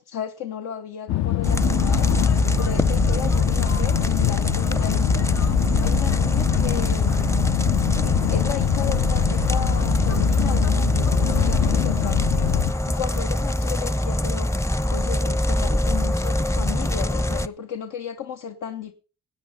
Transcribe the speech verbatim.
sabes que no lo había como relacionado, pero es que estoy alguna vez en la película hay una actriz que es la hija de una chica argentina, de una cuando ella nació decía que mucho de su familia, porque no quería como ser tan